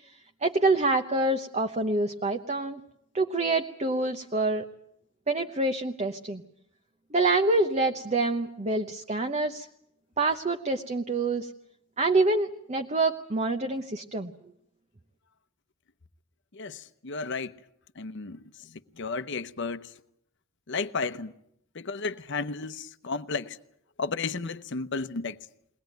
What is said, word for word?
Ethical hackers often use Python to create tools for penetration testing. The language lets them build scanners, password testing tools, and even network monitoring system. Yes, you are right. I mean, security experts like Python because it handles complex operation with simple syntax.